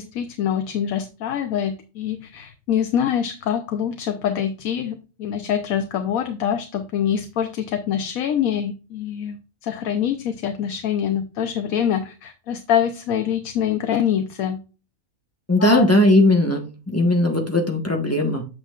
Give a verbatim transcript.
действительно очень расстраивает, и не знаешь, как лучше подойти и начать разговор, да, чтобы не испортить отношения и сохранить эти отношения, но в то же время расставить свои личные границы. Да, А, да, именно. Именно вот в этом проблема.